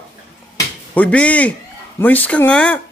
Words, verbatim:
Hoy, B! Mayos ka nga.